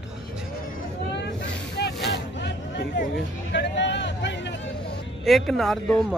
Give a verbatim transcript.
ठीक हो गया। एक नार दो